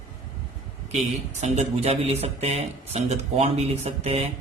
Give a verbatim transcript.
कि संगत भुजा भी लिख सकते हैं, संगत कोण भी लिख सकते हैं,